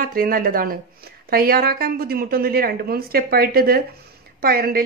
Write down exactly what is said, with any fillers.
അത്രയും നല്ലതാണ്. തയ്യാറാക്കാൻ ബുദ്ധിമുട്ടൊന്നുമില്ല. രണ്ട് മൂന്ന് സ്റ്റെപ്പായിട്ട് ഇത് പയറിൻ്റെ